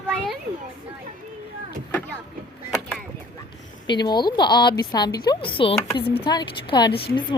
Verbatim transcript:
Benim oğlum da abi, sen biliyor musun? Bizim bir tane küçük kardeşimiz var.